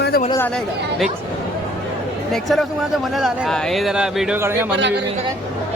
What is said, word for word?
मला झालंय का लेक्चर असं मला झालंय. हे जरा व्हिडिओ काढून घ्या मम्मी.